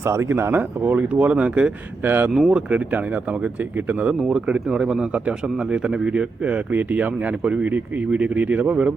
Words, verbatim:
സാധിക്കുന്നതാണ്. അപ്പോൾ ഇതുപോലെ നിങ്ങൾക്ക് നൂറ് ക്രെഡിറ്റാണ് ഇതിനകത്ത് നമുക്ക് കിട്ടുന്നത്. നൂറ് ക്രെഡിറ്റ് എന്ന് പറയുമ്പോൾ നമുക്ക് അത്യാവശ്യം നല്ല രീതിയിൽ തന്നെ വീഡിയോ ക്രിയേറ്റ് ചെയ്യാം. ഞാനിപ്പോൾ ഒരു വീഡിയോ ഈ വീഡിയോ ക്രിയേറ്റ് ചെയ്തപ്പോൾ വെറും